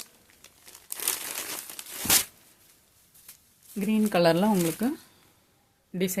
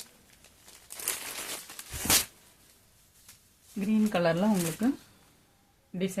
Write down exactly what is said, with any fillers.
green கலரில் உங்களுக்கு design